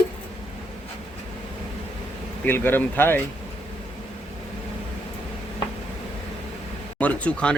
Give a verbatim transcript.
તેલ ગરમ થાય, મરચું ખાંડ